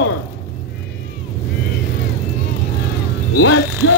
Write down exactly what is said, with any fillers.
Let's go!